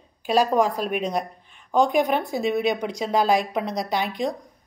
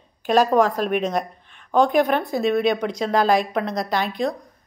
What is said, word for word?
கிழக்கு வாசல் வீடுங்க. ஓகே ஃப்ரெண்ட்ஸ், இந்த வீடியோ பிடிச்சிருந்தா லைக் பண்ணுங்கள். தேங்க்யூ.